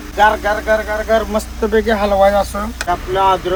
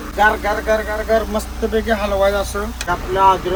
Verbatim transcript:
गार गार गार गार गार मस्तपैकी हलवायचं असं आपलं अद्रक